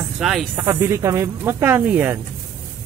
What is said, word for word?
Size. Nakabili kami. Magkano yan?